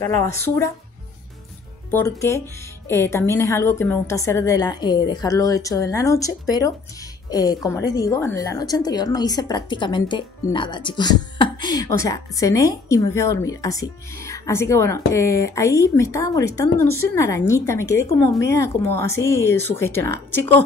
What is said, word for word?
la basura, porque eh, también es algo que me gusta hacer, de la, eh, dejarlo hecho en la noche, pero eh, como les digo, en la noche anterior no hice prácticamente nada, chicos. O sea, cené y me fui a dormir, así. Así que bueno, eh, ahí me estaba molestando, no sé, una arañita, me quedé como media, como así sugestionada. Chicos,